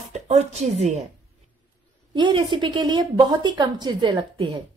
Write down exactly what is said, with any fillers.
और चीजी है। ये रेसिपी के लिए बहुत ही कम चीजें लगती है।